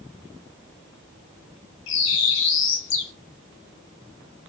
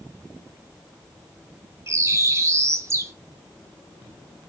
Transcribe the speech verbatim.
(no speech)